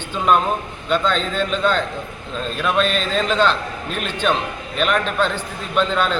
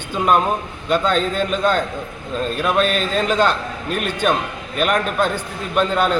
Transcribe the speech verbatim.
ఇస్తున్నాము. గత ఐదేళ్లుగా ఇరవై ఐదేళ్లుగా నీళ్ళు ఇచ్చాం, ఎలాంటి పరిస్థితి ఇబ్బంది రాలేదు.